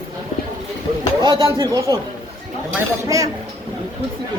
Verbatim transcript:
ও জানছি বসো মানে কত